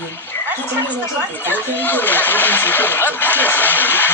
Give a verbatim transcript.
他今天呢，政府昨天对了国民集会的总结行为